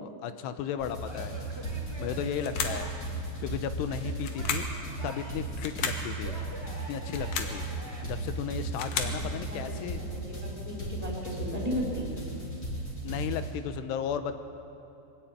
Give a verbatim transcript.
अच्छा तुझे बड़ा पता है, मुझे तो यही लगता है, क्योंकि जब तू नहीं पीती थी तब इतनी फिट लगती थी, इतनी अच्छी लगती थी। जब से तूने ये स्टार्ट करा ना, पता नहीं कैसे नहीं लगती तू सुंदर। और बत